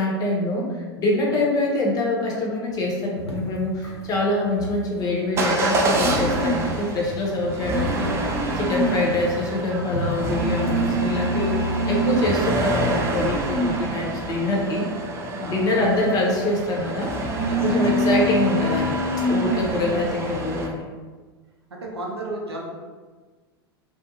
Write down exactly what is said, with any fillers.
ఆ టైంలో డిన్నర్ టైంలో అయితే ఎంత కష్టమైనా చేస్తాను. ఇప్పుడు మేము చాలా మంచి మంచి వేడి వేడి ఐటెమ్స్ చేస్తామండి. ఫ్రెష్‌గా సర్వ్ చేయడానికి chicken fried rice, chicken pulao, biryanis ఇలాంటివి ఎక్కువ చేస్తుంటాను. టూ టైమ్స్ డిన్నర్‌కి. డిన్నర్ అందరూ కలిసి చేస్తాం కదా! కొంచెం ఎక్సైటింగ్ ఉంటదని. ఊరికే కూరగాయలు తింటే బోర్ అని. అంటే కొందరు జం